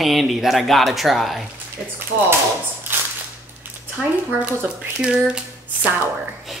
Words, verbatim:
candy that I gotta try. It's called Tiny Particles of Pure Sour.